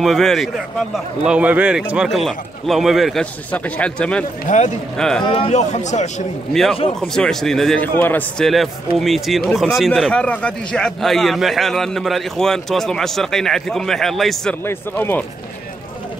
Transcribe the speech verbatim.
اللهم بارك اللهم بارك تبارك الله اللهم بارك. هاد الساقي شحال الثمن؟ هذه اه مئة وخمسة وعشرين مئة وخمسة وعشرين. هذه الاخوان راه ستة آلاف ومئتين وخمسين درهم. المحل راه غادي يجي عندنا. اي المحل راه النمره الاخوان تواصلوا مع الشرقي نعت لكم المحل. الله يسر الله يسر الامور.